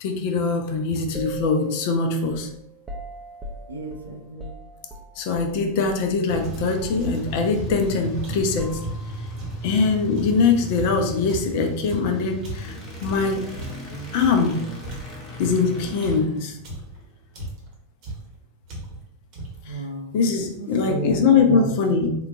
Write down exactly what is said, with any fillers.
take it up and hit it to the floor with so much force. Yes, I did. So I did that. I did like thirty. I, I did ten, ten, three sets. And the next day, that was yesterday, I came and then my arm is in pains. This is like, it's not even funny.